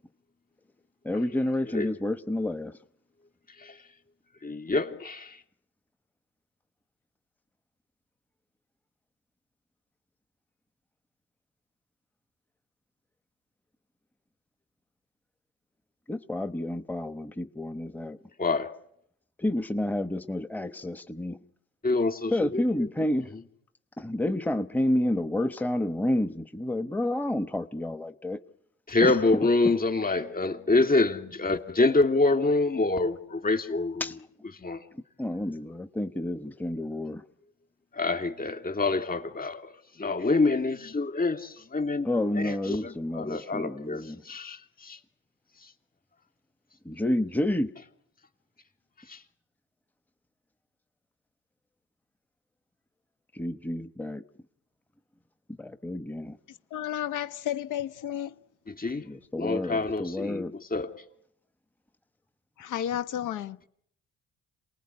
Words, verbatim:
Every generation gets worse than the last. Yep. That's why I be unfollowing people on this app. Why? People should not have this much access to me. People on social media. People be paying, they be trying to pay me in the worst sounding rooms and shit. Like, bro, I don't talk to y'all like that. Terrible rooms. I'm like, uh, is it a gender war room or a race war room? Which one? Oh, let me look. I think it is a gender war. I hate that. That's all they talk about. No, women need to do this. Women. Oh no, it's another. I don't care. G G. G G's back. Back again. What's going on, Rap City Basement? G G, long time no see. What's up? How y'all doing?